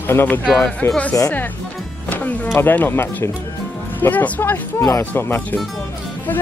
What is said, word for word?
Another dry uh, fit set. set. Oh, they're not matching. Yeah, that's, that's not, what I thought. No, it's not matching.